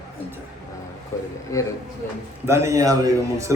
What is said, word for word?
Dani ya